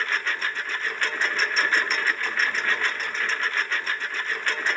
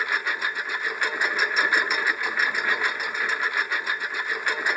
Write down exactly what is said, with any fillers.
(no speech)